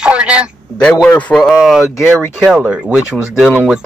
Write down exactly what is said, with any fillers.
for them? They work for uh Gary Keller, which was dealing with